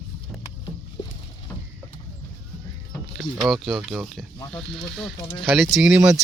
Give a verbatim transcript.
ওকে ওকে ওকে খালি চিংড়ি মাছ